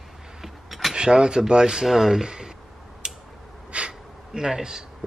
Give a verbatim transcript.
Shout out to Bison. Nice.